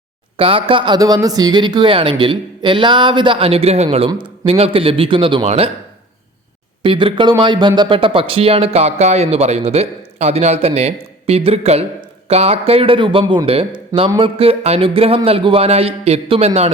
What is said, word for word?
കാക്ക അത് വന്ന് സ്വീകരിക്കുകയാണെങ്കിൽ എല്ലാവിധ അനുഗ്രഹങ്ങളും നിങ്ങൾക്ക് ലഭിക്കുന്നതുമാണ്. പിതൃക്കളുമായി ബന്ധപ്പെട്ട പക്ഷിയാണ് കാക്ക എന്ന് പറയുന്നത്. അതിനാൽ തന്നെ പിതൃക്കൾ കാക്കയുടെ രൂപം പൂണ്ട് നമ്മൾക്ക് അനുഗ്രഹം നൽകുവാനായി എത്തുമെന്നാണ്